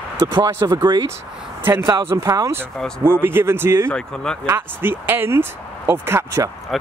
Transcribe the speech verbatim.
The price I've agreed, ten thousand pounds, will be given to you Sorry, Conrad, yeah. at the end of capture. Okay.